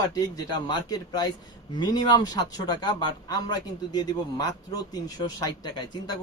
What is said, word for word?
ঠিক যেটা market price minimum সাতশো টাকা, বাট আমরা কিন্তু দিয়ে দিব মাত্র তিনশো ষাট টাকায়। চিন্তা